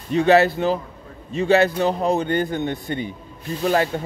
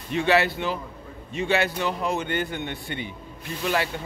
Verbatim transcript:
You guys know, you guys know how it is in the city. People like to